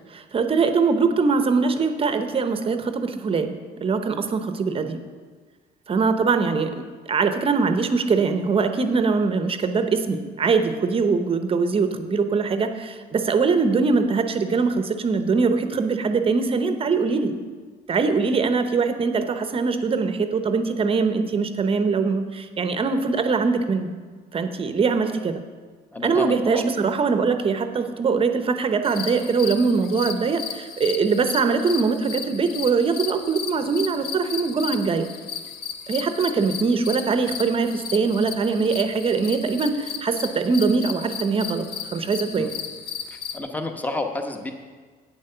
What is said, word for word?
فقُلت لها: "إيه ده مبروك، طب ما عزموناش ليه وبتاع؟" قالت لي: "أصل هي اتخطبت لفُلان." اللي هو كان أصلًا خطيبي القديم. فأنا طبعًا يعني على فكرة أنا ما عنديش مشكلة، يعني هو أكيد أنا م مش كاتباه باسمي، عادي خديه واتجوزيه واتخطبي له وكل حاجة، بس أولًا الدنيا ما انتهتش، الرجالة ما خلصتش من الدنيا، روحي اتخطبي لحد تاني، ثانيًا تعالي قولي لي، تعالي قولي لي أنا في واحد، اتنين، تلاتة وحاسة إن أنا مشدودة من ناحيته، طب أنتِ تمام، أنتِ مش تمام، لو م يعني أنا المفروض أغلى عندِك منه، فأنتِ ليه عملتِ كده؟ أنا أنا ما فاهمِك واجهتهاش طبعًا. بصراحة، وأنا باقول لك هي حتى الخطوبة قرية الفاتحة جات على الضيّق كده ولمّوا الموضوع على الضيّق، آآ اللي بس عملته إن مامتها جات البيت ويالّا بقى كلكم معزومين على الفرح يوم الجمعة الجاية. هي حتى ما كلمتنيش ولا تعالي اختاري معايا فستان ولا تعالي اعملي أي حاجة، لإن هي تقريبًا حاسة بتأنيب ضمير أو عارفة إن هي غلط، فمش عايزة إمم. توافق. أنا فاهمِك بصراحة وحاسس بيكِ.